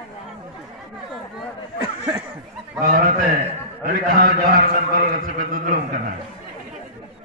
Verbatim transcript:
Bahwa nanti dari kahar jawar dan para resepetu drum kena.